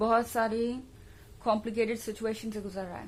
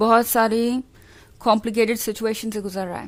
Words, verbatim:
बहुत सारी complicated situation से गुजर रहा है।